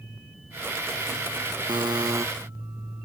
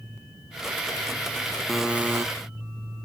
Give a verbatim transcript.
(no speech)